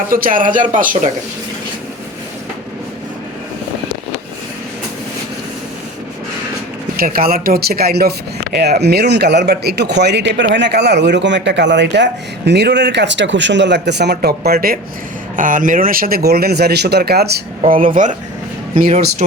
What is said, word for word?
মাত্র চার হাজার পাঁচশো টাকা। এটার কালারটা হচ্ছে kind of maroon colour, but একটু খয়েরি টাইপের হয় না কালার, ওই রকম একটা কালার। এটা মিররের কাজটা খুব সুন্দর লাগতেছে আমার টপ পার্টে, আর মেরুনের সাথে গোল্ডেন জারি সুতার কাজ অল ওভার মিরর স্টোন।